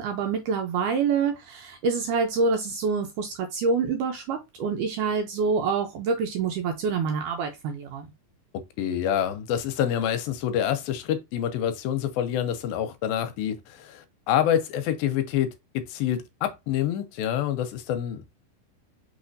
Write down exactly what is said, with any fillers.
Aber mittlerweile ist es halt so, dass es so 'ne Frustration überschwappt und ich halt so auch wirklich die Motivation an meiner Arbeit verliere. Okay, ja, das ist dann ja meistens so der erste Schritt, die Motivation zu verlieren, dass dann auch danach die Arbeitseffektivität gezielt abnimmt, ja, und das ist dann